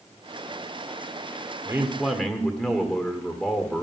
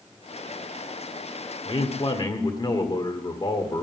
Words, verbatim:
Wayne Fleming would know a loaded revolver